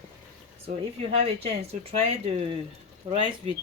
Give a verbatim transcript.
So if you have a chance to try the rice with